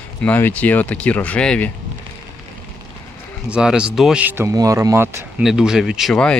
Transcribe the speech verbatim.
Навіть є отакі рожеві. Зараз дощ, тому аромат не дуже відчуває.